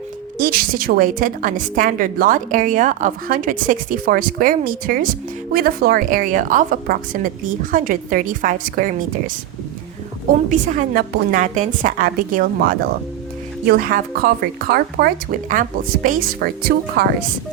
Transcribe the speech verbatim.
each situated on a standard lot area of one hundred sixty-four square meters with a floor area of approximately one hundred thirty-five square meters. Umpisahan na po natin sa Abigail model. You'll have covered carport with ample space for two cars.